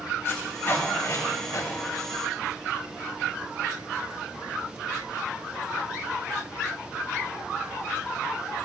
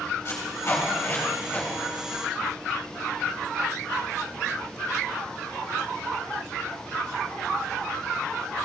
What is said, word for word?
(no speech)